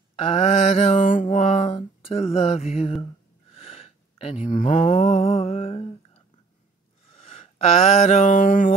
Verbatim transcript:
I don't want to love you anymore. I don't want